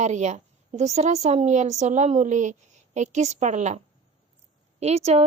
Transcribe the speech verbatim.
कार्य दुसरा सामुएल सोळा मुले एकवीस पडला. ही चौ